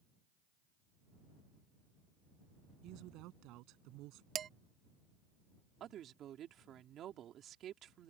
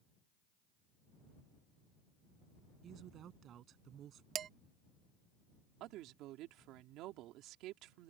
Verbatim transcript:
He is without doubt the most... Others voted for a noble escaped from the